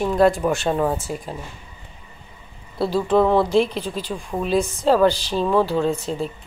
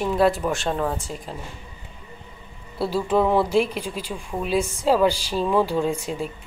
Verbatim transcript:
শিং গাছ বসানো আছে এখানে। তো দুটোর মধ্যেই কিছু কিছু ফুল এসছে, আবার শিমও ধরেছে দেখতে।